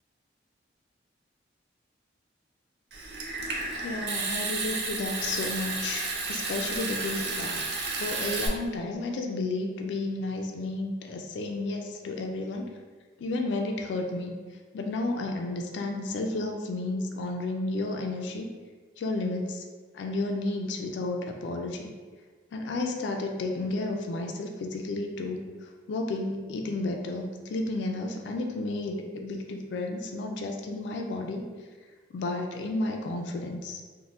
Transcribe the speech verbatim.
Yeah, I relate to that so much, especially the guilt part. For a long time, I just believed being nice meant uh, saying yes to everyone, even when it hurt me. But now I understand self love means honoring your energy, your limits, and your needs without apology. And I started taking care of myself physically too, walking, eating better, sleeping enough, and it made a big difference, not just in my body, but in my confidence.